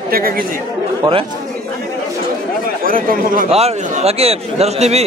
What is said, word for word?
টাকা কেজি পরে পরে কম হবে আর রাকিব দশ নিবি